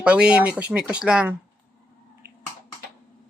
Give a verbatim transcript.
Pawi, mikos-mikos lang.